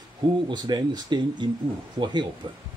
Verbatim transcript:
who was then staying in Wu for help.